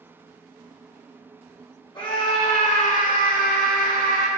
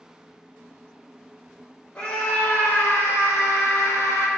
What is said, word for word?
(no speech)